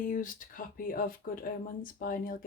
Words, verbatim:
used copy of Good Omens by Neil